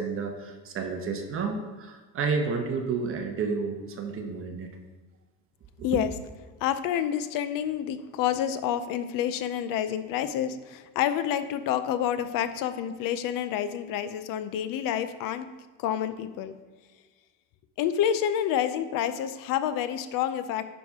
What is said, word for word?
in the services. Now, I want you to add you something more in it. Yes, after understanding the causes of inflation and rising prices, I would like to talk about effects of inflation and rising prices on daily life and common people. Inflation and rising prices have a very strong effect